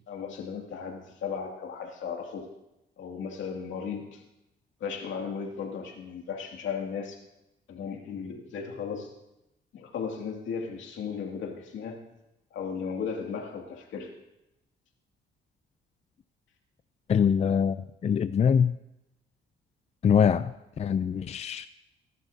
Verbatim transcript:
أو مثلا لو أنت حد تبعك أو حد تعرفه أو مثلا مريض، بلاش تقول عنه مريض برضه عشان ما ينفعش مشاعر الناس إنهم يقولوا إزاي تخلص تخلص الناس ديت من السموم اللي موجودة في جسمها أو اللي موجودة في دماغها وتفكيرها. ال- الإدمان أنواع، يعني مش